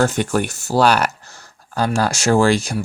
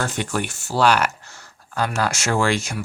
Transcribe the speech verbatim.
perfectly flat. I'm not sure where you can